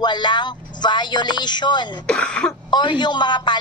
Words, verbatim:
walang violation or yung mga